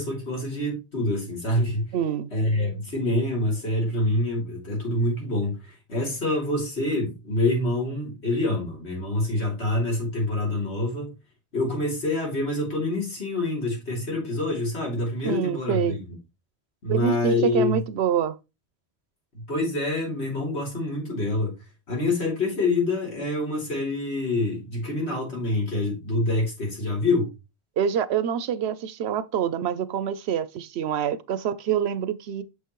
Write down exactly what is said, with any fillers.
pessoa que gosta de tudo, assim, sabe? Sim. Eh, cinema, série, pra mim é é tudo muito bom. Essa Você, meu irmão, ele ama. Meu irmão, assim, já tá nessa temporada nova. Eu comecei a ver, mas eu tô no inicinho ainda, tipo, terceiro episódio, sabe, da primeira Sim, temporada sei. ainda. Whitney Mas Stitch é que é muito boa. Pois é, meu irmão gosta muito dela. A minha série preferida é uma série de criminal também, que é do Dexter, você já viu? Eu já eu não cheguei a assistir ela toda, mas eu comecei a assistir uma época, só que eu lembro que